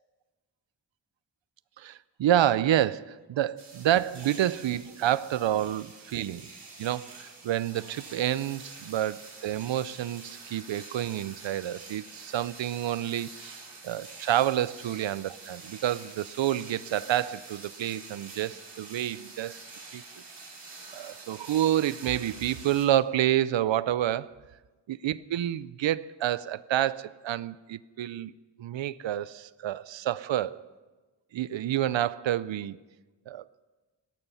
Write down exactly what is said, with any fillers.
Yeah, yes, that that bittersweet after all feeling, you know, when the trip ends, but the emotions keep echoing inside us. It's something only uh, travelers truly understand because the soul gets attached to the place and just the way it does to people. Uh, so whoever it may be, people or place or whatever, it, it will get us attached and it will make us uh, suffer e- even after we uh,